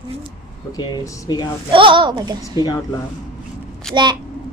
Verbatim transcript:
Okay, speak out loud. Oh, oh my god. Speak out loud. La.